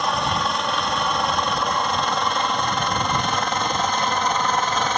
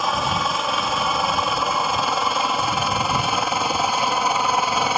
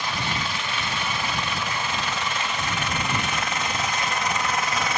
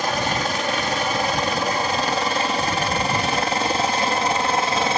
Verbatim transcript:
(no speech)